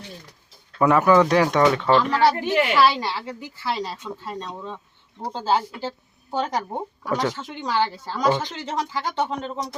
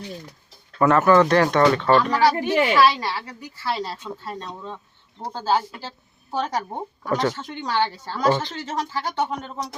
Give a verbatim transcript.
মানে আপনারা দেন তাহলে খাওয়া আমরা দি খাই না আগে দি খাই না এখন খাই না ওরা বউটা এটা পরে কাটবো আমার শাশুড়ি মারা গেছে আমার শাশুড়ি যখন থাকা তখন এরকম